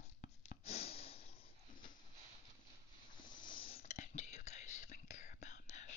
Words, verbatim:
And do you guys even care about National